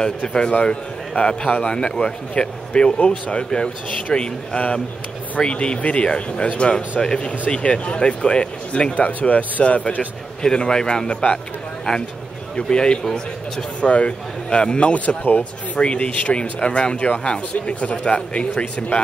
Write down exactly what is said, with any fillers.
uh, Devolo uh, Powerline networking kit, but you'll also be able to stream um, three D video as well. So if you can see here, they've got it linked up to a server just hidden away around the back, and you'll be able to throw uh, multiple three D streams around your house because of that increase in bandwidth.